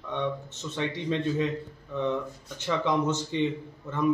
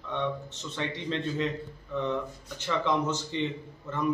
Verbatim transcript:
society में जो है अच्छा काम हो सके और हम